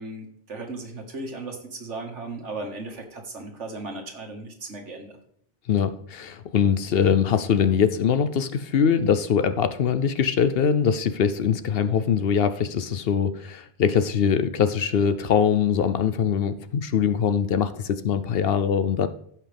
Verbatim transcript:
Hm, da hört man sich natürlich an, was die zu sagen haben, aber im Endeffekt hat's dann quasi an meiner Entscheidung nichts mehr geändert. Ja. Und, ähm, hast du denn jetzt immer noch das Gefühl, dass so Erwartungen an dich gestellt werden, dass sie vielleicht so insgeheim hoffen, so, ja, vielleicht ist es so der klassische klassische Traum so am Anfang, wenn man vom Studium kommt, der macht das jetzt mal 'n paar Jahre und dann